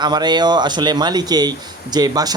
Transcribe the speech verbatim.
আমার আসলে মালিকেই যে বাসা